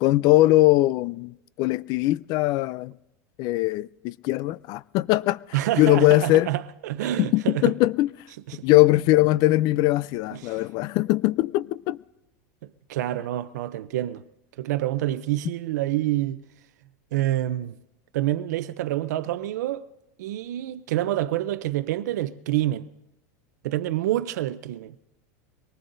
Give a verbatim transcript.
con todo lo colectivista eh, de izquierda ah, que uno puede hacer, yo prefiero mantener mi privacidad, la verdad. Claro, no, no, te entiendo. Creo que una pregunta difícil ahí. em, También le hice esta pregunta a otro amigo y quedamos de acuerdo que depende del crimen. Depende mucho del crimen.